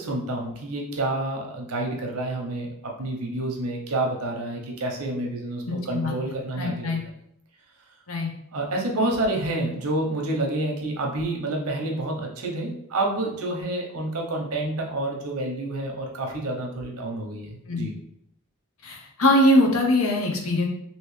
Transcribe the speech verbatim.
सुनता हूँ कि ये क्या गाइड कर रहा है हमें अपनी वीडियोज़ में, क्या बता रहा है कि कैसे हमें बिज़नेस को अच्छी बात कंट्रोल है। करना है, राइट, आगे राइट, लेके जाना है। राइट। अ, ऐसे बहुत सारे हैं जो मुझे लगे हैं कि अभी मतलब पहले बहुत अच्छे थे, अब जो है उनका कंटेंट और जो वैल्यू है और काफ़ी ज़्यादा थोड़ी डाउन हो गई है। हुँ। जी। हाँ, ये होता भी है एक्सपीरियंस